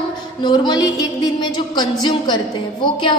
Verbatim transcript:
normally एक दिन में जो कंज्यूम करते हैं वो क्या